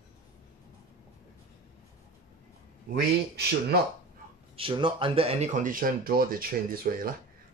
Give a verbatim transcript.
We should not, should not under any condition draw the chain this way. Lah.